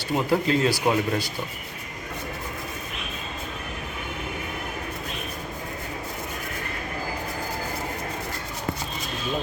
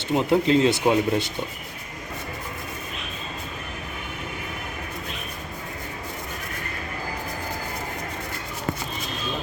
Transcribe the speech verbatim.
మొత్తం క్లీన్ చేసుకోవాలి బ్రష్తో.